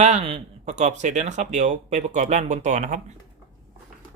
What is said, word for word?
ร่างประกอบเสร็จแล้วนะครับเดี๋ยวไปประกอบด้านบนต่อนะครับ